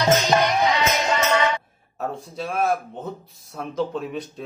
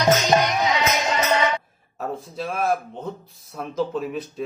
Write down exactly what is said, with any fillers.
और उस जगह बहुत शांत परिवेश